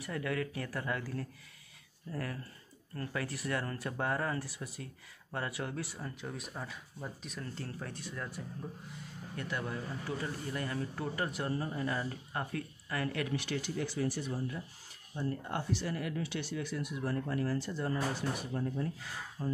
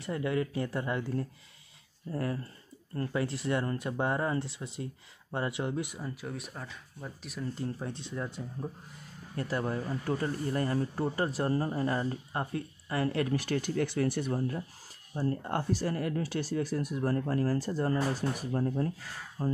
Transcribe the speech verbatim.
Direct यता राखिदिने पैँतिस हजार हुन्छ बाह्र अनि त्यसपछि बाह्र चौबिस अनि चौबिस आठ बत्तीस अनि तीन पैँतिस हजार चाहिँ हाम्रो यता भयो। अनि टोटल यसलाई हामी total journal and office and administrative expenses भनेर भन्ने। अफिस एन्ड एडमिनिस्ट्रेटिभ एक्सपेन्सेस भने पनि भन्छ, जर्नल एक्सपेन्सेस भने पनि